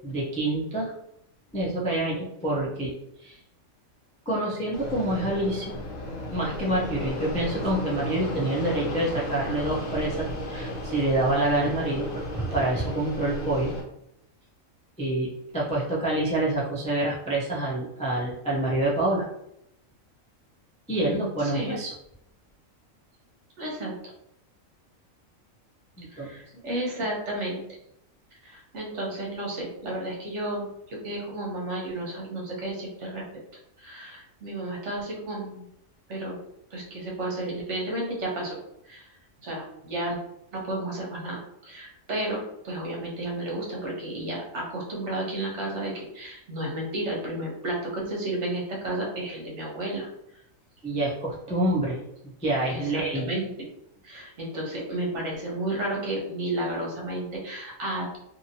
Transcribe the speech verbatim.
de quinta, eso que hayan hecho, porque conociendo cómo es Alicia, más que Marjorie, yo pienso que aunque Marjorie tenía el derecho de sacarle dos presas si le daba la gana al marido, para eso compró el pollo. Y te apuesto que Alicia le sacó severas presas al, al, al marido de Paola. Y él no pone sí. eso. Exacto. Entonces. Exactamente. Entonces, no sé, la verdad es que yo, yo quedé como mamá, yo no sé, no sé qué decirte al respecto. Mi mamá estaba así como, pero pues ¿qué se puede hacer? Independientemente ya pasó. O sea, ya no podemos hacer más nada. Pero, pues obviamente a ella no le gusta porque ella acostumbrada aquí en la casa de que no es mentira, el primer plato que se sirve en esta casa es el de mi abuela. Y ya es costumbre, ya es ley. Entonces me parece muy raro que milagrosamente a